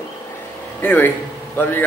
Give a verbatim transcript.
Anyway, love you guys.